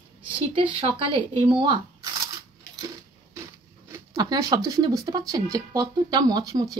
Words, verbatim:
শীতের সকালে এই মোয়া, আপনারা শব্দ শুনে বুঝতে পারছেন যে কতটা মচমচে।